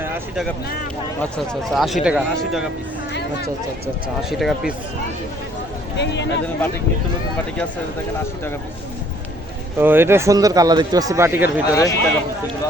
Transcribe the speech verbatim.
আশি টাকা পিস। আচ্ছা আচ্ছা আচ্ছা আশি টাকা আশি টাকা পিস। আচ্ছা আচ্ছা আচ্ছা আচ্ছা আশি টাকা পিস। বাটিক নতুন নতুন বাটিক আছে দেখেন আশি টাকা পিস। তো এটা সুন্দর কালার দেখতে পাচ্ছি বাটিকের ভিতরে।